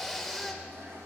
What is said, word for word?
(no speech)